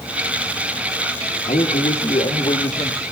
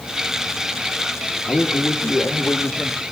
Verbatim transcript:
Ayun, uwi, uwi, uwi, uwi.